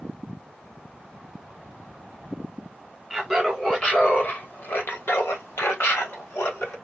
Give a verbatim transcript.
You better watch out. I be coming to get you one day.